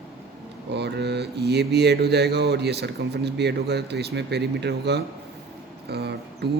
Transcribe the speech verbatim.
और ये भी ऐड हो जाएगा और ये सरकमफ्रेंस भी ऐड होगा, तो इसमें पेरीमीटर होगा टू